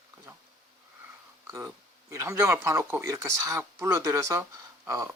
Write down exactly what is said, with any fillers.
그죠? 그 함정을 파놓고 이렇게 싹 불러들여서 어,